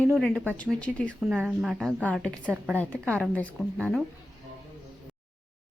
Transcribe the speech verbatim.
నేను రెండు పచ్చిమిర్చి తీసుకున్నాను అనమాట. ఘాటుకి సరిపడా అయితే కారం వేసుకుంటున్నాను.